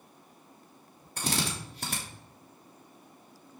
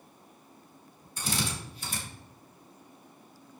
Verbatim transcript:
(no speech)